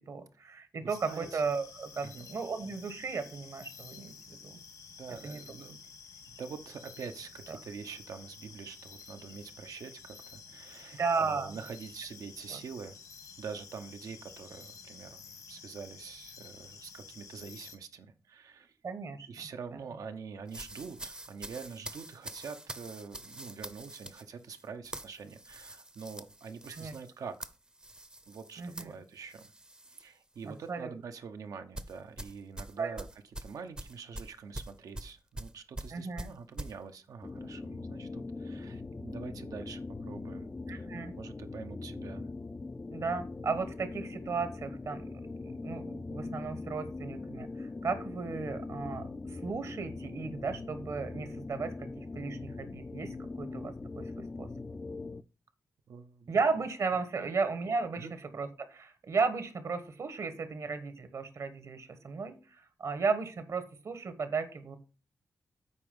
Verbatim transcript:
Вот. И Вы то знаете, какой-то, как, мгм. ну, он без души, я понимаю, что вы имеете в виду. Да, Это не э, то. ну, да вот опять Да. какие-то вещи там из Библии, что вот надо уметь прощать как-то, а, Да. находить в себе эти Вот. силы, даже там людей, которые, например, связались э, с какими-то зависимостями. И Конечно, все равно конечно. они, они ждут, они реально ждут и хотят э, ну, вернуть, они хотят исправить отношения. Но они просто не Конечно. знают как. Вот что Мгм. бывает еще. И вот это надо Абсолютно. брать во внимание, да. И иногда Абсолютно. какие-то маленькими шажочками смотреть. Ну, вот что-то здесь Мгм. ага, поменялось. Ага, хорошо. Ну, значит, вот давайте дальше попробуем. Мгм. Может, и поймут тебя. Да. А вот в таких ситуациях, там, ну, в основном с родственниками, как вы а, слушаете их, да, чтобы не создавать каких-то лишних обид? Есть какой-то у вас такой свой способ? М, Я обычно, я вам с я у меня обычно Да. все просто. Я обычно просто слушаю, если это не родители, потому что родители сейчас со мной. А, я обычно просто слушаю, поддакиваю.